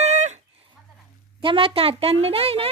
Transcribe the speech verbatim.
จะมากัดกันไม่ได้นะ